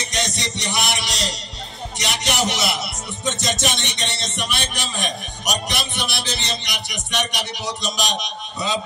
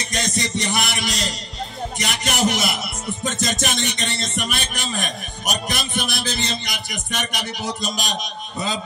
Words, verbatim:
कैसे बिहार में क्या क्या हुआ उस पर चर्चा नहीं करेंगे, समय कम है और कम समय में भी हम सर का भी बहुत लंबा